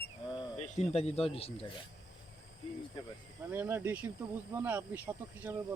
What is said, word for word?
তিন কেজি দশ ডিসিম জায়গা বুঝতে পারছি। মানে না ডিসিম তো বুঝবো না, আপনি শতক হিসাবে